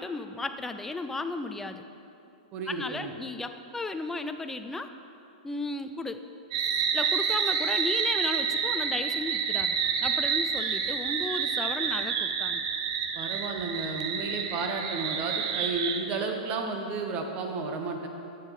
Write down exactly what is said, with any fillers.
மாத்துறாத. ஏன்னா வாங்க முடியாது. புரியுது, அதனால புரியுது. நீ எப்ப வேணுமோ என்ன பண்ணிடுனா, ம் குடு. இல்ல குடுக்காம கூட நீனே வேணாலும் வச்சுக்கோ. ஆனா தயவு செஞ்சு வித்துறாத. அப்படின்னு சொல்லிட்டு ஒன்பது சவரன் நகை குடுத்தாங்க. பரவால்லங்க. உண்மையிலே பாராட்டணும். அதாவது கை இந்த அளவுக்குலாம் வந்து ஒரு அப்பா, அம்மா வரமாட்டாங்க.